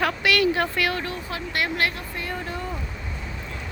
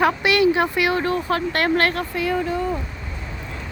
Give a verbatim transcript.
ช้อปปิ้งกาฟิลดูคนเต็มเลยกาฟิลดู